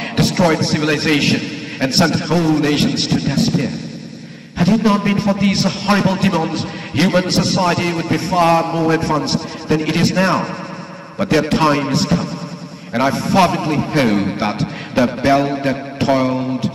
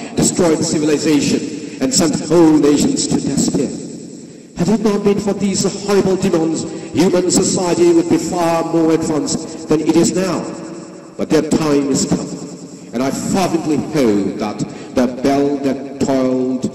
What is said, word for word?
destroyed civilization, and sent whole nations to despair. Had it not been for these horrible demons, human society would be far more advanced than it is now. But their time is come, and I fervently hope that the bell that tolled